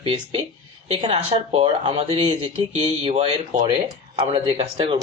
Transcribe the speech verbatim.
PHP. এখানে আসার পর আমাদের এই যে ঠিক এই ইউআই এর পরে আমরা যে কাজটা করব